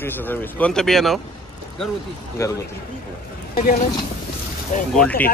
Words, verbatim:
वीस हजार वीस. कोणतं बियाणं? घरगुती. घरगुती गोल्टी.